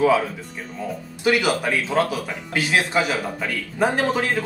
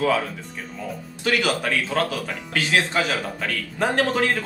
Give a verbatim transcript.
はあるんですけれども、ストリートだったりトラットだったりビジネスカジュアルだったり何でも取り入れる